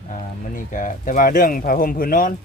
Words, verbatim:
อ่ามื้อนี้ก็แต่ว่าเรื่องผ้าห่มผืนนอน